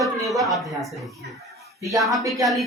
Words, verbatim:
अपने होगा, आप ध्यान से देखिए। तो यहाँ पे क्या